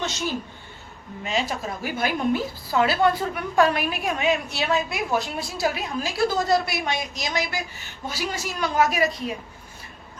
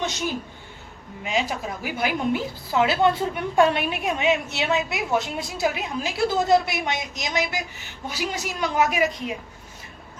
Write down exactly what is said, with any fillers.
Machine. मैं चकरा गई भाई, मम्मी साढ़े पाँच सौ रुपये में पर महीने के हमारे ई एम आई पे वॉशिंग मशीन चल रही है, हमने क्यों दो हज़ार रुपये ई एम आई पे वॉशिंग मशीन मंगवा के रखी है।